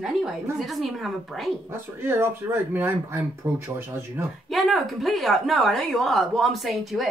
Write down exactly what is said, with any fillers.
anyway, because no. it doesn't even have a brain. That's right. Yeah, you're absolutely right. I mean, I'm I'm pro-choice, as you know. Yeah, no, completely. No, I know you are. What I'm saying to you